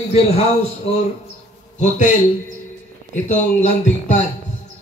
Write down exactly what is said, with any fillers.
beer house or hotel itong landing pad.